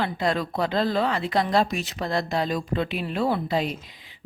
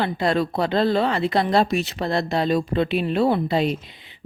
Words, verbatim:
అంటారు. కొర్రల్లో అధికంగా పీచు పదార్థాలు, ప్రోటీన్లు ఉంటాయి.